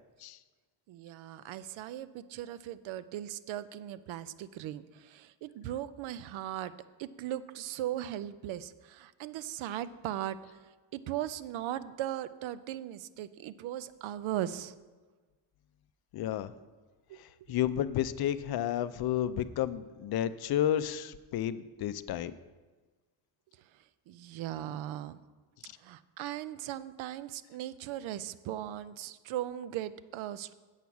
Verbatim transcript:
Yeah, I saw a picture of a turtle stuck in a plastic ring. It broke my heart. It looked so helpless. And the sad part, it was not the turtle mistake, it was ours. Yeah, human mistake have uh, become nature's pain this time. Yeah. And sometimes nature responds, storm get uh,